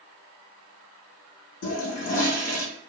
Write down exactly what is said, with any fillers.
(no speech)